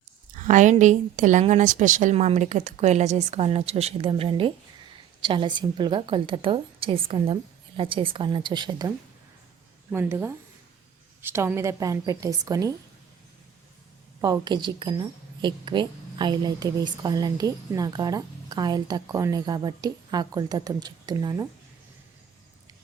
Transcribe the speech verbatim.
Hi అండి, Telangana special మామిడికాయ తొక్కు ఎలా చేసుకోవాలనో చూసేద్దాం రండి. చాలా సింపుల్గా కొలతతో చేసుకుందాం. ఎలా చేసుకోవాలనో చూసేద్దాం. ముందుగా స్టవ్ మీద ప్యాన్ పెట్టేసుకొని పావు కేజీ కన్నా ఎక్కువే ఆయిల్ అయితే వేసుకోవాలండి. నా కాడ కాయలు తక్కువ ఉన్నాయి కాబట్టి ఆ కొలతతో చెప్తున్నాను.